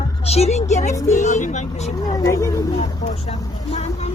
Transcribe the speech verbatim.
شیرین گرفتی؟